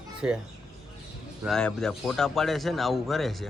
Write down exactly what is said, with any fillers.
છે. આ બધા ફોટા પાડે છે ને આવું કરે છે.